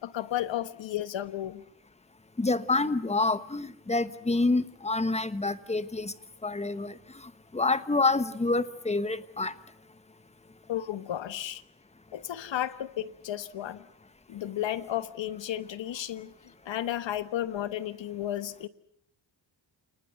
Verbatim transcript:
a couple of years ago. Japan, wow, that's been on my bucket list forever. What was your favorite part? Oh gosh, it's a hard to pick just one. The blend of ancient tradition and a hyper modernity was